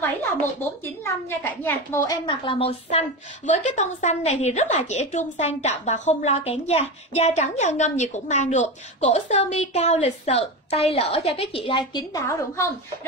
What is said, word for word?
Váy là một bốn chín năm nha cả nhà. Màu em mặc là màu xanh. Với cái tông xanh này thì rất là trẻ trung, sang trọng và không lo kén da. Da trắng da ngâm gì cũng mang được. Cổ sơ mi cao lịch sự, tay lỡ cho cái chị đây kín đáo đúng không?